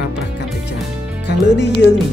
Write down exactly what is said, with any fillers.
ประกาศจาខាងលើនេះយើង